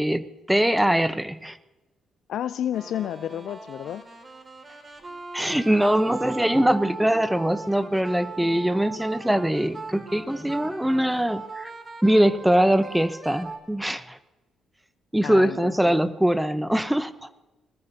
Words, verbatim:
Eh, T A R. Ah, sí, me suena, de robots, ¿verdad? No, no sé si hay una película de robots, no, pero la que yo menciono es la de, creo que, ¿cómo se llama? Una directora de orquesta y su Ah, descenso a la locura, ¿no?